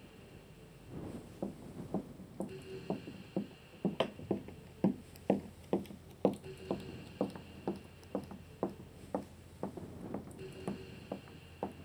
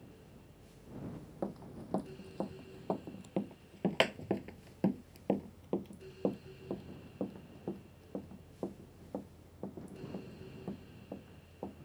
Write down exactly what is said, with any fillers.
(no speech)